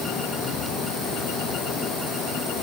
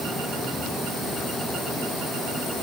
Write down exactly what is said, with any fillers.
(no speech)